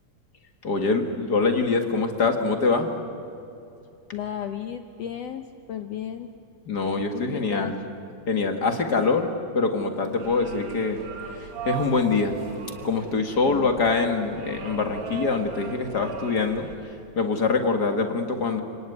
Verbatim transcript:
Oye, hola Juliet, ¿cómo estás? ¿Cómo te va? Hola David, bien, súper bien. No, yo estoy ¿Tú qué tal? genial, genial. Hace calor, pero como tal te puedo decir que es un buen día. Como estoy solo acá en, en Barranquilla, donde te dije que estaba estudiando, me puse a recordar de pronto cuando